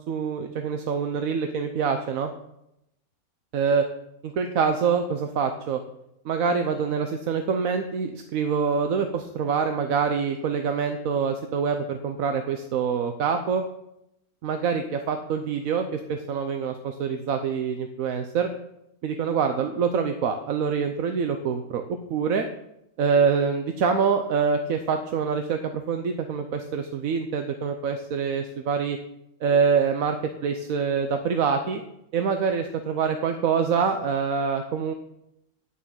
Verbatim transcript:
su, cioè che ne so, un reel che mi piace, no, ehm, in quel caso cosa faccio? Magari vado nella sezione commenti, scrivo dove posso trovare magari collegamento al sito web per comprare questo capo, magari chi ha fatto il video, che spesso non vengono sponsorizzati gli influencer, mi dicono: "Guarda, lo trovi qua", allora io entro lì e lo compro. Oppure, ehm, diciamo, ehm, che faccio una ricerca approfondita come può essere su Vinted, come può essere sui vari, ehm, marketplace da privati e magari riesco a trovare qualcosa, ehm, comu